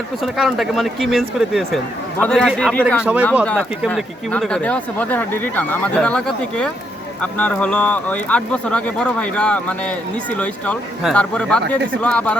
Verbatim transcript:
পিছনে কারণটাকে মানে কি মিন্স করে দিয়েছেন? আপনারা কি সবাই বল নাকি কেমনে কি কি মনে করে? দেওয়া আছে বদেরহাটি রিটার্ন। আমাদের এলাকা থেকে আপনার হলো ওই আট বছর আগে বড় ভাইরা মানে নিছিল স্টল, তারপরে বাদ দিয়ে দিছিল, আবার